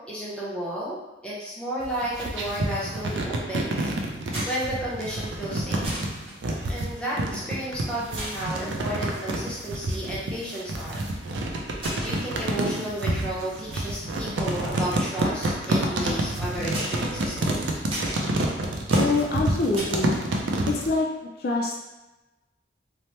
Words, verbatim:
isn't a wall, it's more like a door that slowly opens when the condition feels safe. And that experience taught me how important consistency and patience are. Do you think emotional withdrawal teaches people about trust in ways other experiences don't? Oh, absolutely. It's like trust